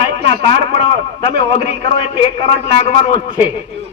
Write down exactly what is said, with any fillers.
ના તાર પણ તમે ઓગરી કરો એટલે એક કરંટ લાગવાનો જ છે.